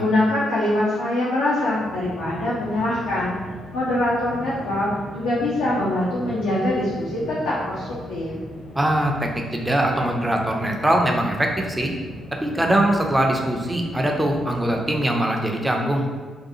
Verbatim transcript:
Gunakan kalimat saya merasa daripada menyalahkan. Moderator netral juga bisa membantu menjaga diskusi tetap konstruktif. Ah, teknik jeda atau moderator netral memang efektif sih. Tapi kadang setelah diskusi ada tuh anggota tim yang malah jadi canggung.